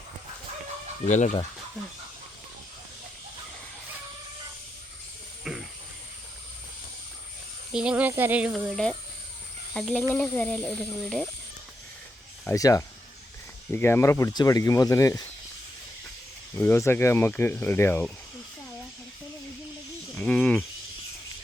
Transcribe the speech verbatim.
গেলাটা ഇലങ്ങക്കരൊരു വീട്, അതിലങ്ങനെ കരയിൽ ഒരു വീട്. ആയിഷ, ഈ ക്യാമറ പിടിച്ച് പഠിക്കുമ്പോൾ തന്നെ വ്യൂസൊക്കെ നമുക്ക് റെഡിയാവും.